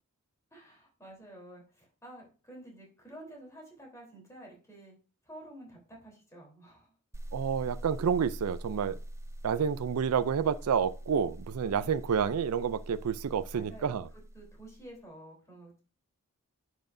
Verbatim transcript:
맞아요. 아 그런데 이제 그런 데서 사시다가 진짜 이렇게 서울 오면 답답하시죠? 어 약간 그런 게 있어요. 정말 야생 동물이라고 해 봤자 없고 무슨 야생 고양이 이런 거 밖에 볼 수가 맞아요. 없으니까 그것도 도시에서 그런